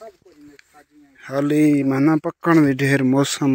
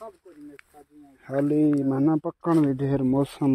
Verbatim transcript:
हाली माना पकण दी ढेर मौसम